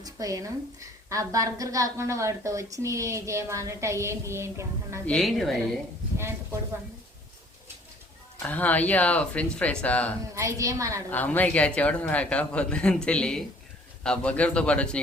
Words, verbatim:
మర్చిపోయాను. ఆ బర్గర్ కాకుండా వాడితో వచ్చినవి చేయమన్నట్టు ఏంటి ఏంటి అంటున్నా. ఏంటి ఏంటి కొడుకు అయ్యా ఫ్రెంచ్ ఫ్రైసా అవి చేయమన్నాడు. అమ్మాయికి ఆ చెవడం రాకపోతే ఆ బర్గర్ తో పాటు వచ్చినాయి.